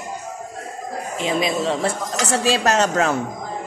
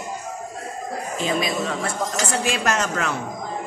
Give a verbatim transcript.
Iya, may color. Mas, mas nagkaya para brown.